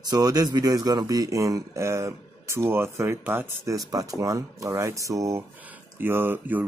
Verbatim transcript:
So this video is going to be in uh, two or three parts. This is part one. All right, so you you